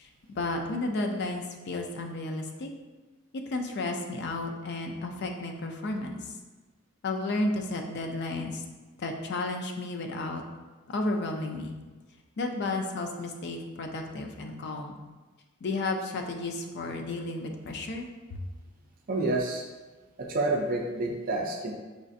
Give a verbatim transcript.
But when the deadlines feels unrealistic, it can stress me out and affect my performance. I've learned to set deadlines that challenge me without overwhelming me. That balance helps me stay productive and calm. Do you have strategies for dealing with pressure? Oh, yes. I try to break big tasks